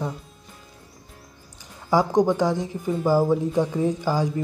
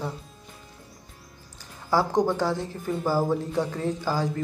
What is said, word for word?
था। आपको बता दें कि फिल्म बाहुबली का क्रेज़ आज भी